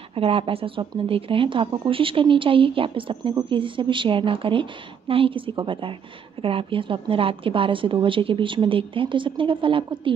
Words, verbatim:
अगर आप ऐसा स्वप्न देख रहे हैं तो आपको कोशिश करनी चाहिए कि आप इस सपने को किसी से भी शेयर ना करें, ना ही किसी को बताएं। अगर आप यह स्वप्न रात के बारह से दो बजे के बीच में देखते हैं तो इस सपने का फल आपको तीन